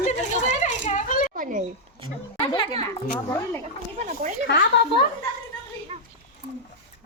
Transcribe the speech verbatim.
লাগে না। খা বাবা।